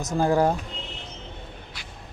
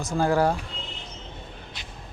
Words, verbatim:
Hosanagara